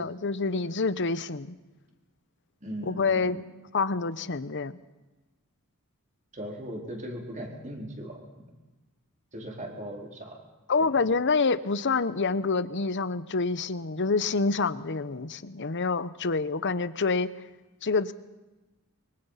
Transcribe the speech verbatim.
就是理智追星，嗯，不会花很多钱这样。主要是我对这个不感兴趣吧，就是海报啥的。我感觉那也不算严格意义上的追星，就是欣赏这个明星，也没有追。我感觉追这个